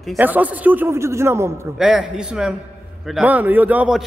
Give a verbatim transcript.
Quem é sabe? Só assistir o último vídeo do dinamômetro. É, isso mesmo. Verdade. Mano, e eu dei uma voltinha.